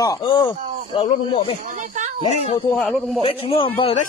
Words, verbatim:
เออเอารถทั้งหมดดิโทรโทรหารถทั้งหมดเด็กชั่วโมงไปได้